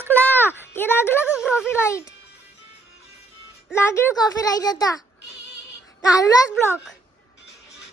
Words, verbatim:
हे लागलं का कॉपीराइट? लागलं कॉपीराइट आता घालूलाच ब्लॉक.